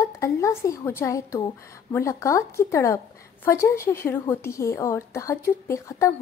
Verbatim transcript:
अल्लाह से हो जाए तो मुलाकात की तड़प फजर से शुरू होती है और तहज्जुद पे ख़त्म